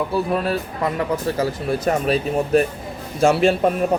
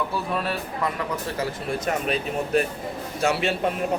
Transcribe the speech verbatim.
সকল ধরনের পান্না পাত্রের কালেকশন রয়েছে। আমরা ইতিমধ্যে জাম্বিয়ান পান্নার